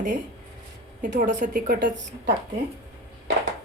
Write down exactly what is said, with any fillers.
मी थोडंसं तिखटच टाकते.